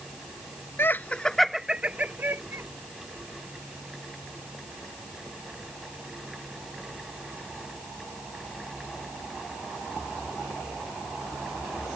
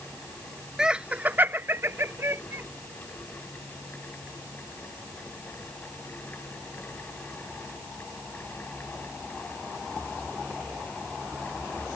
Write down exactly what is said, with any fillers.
(no speech)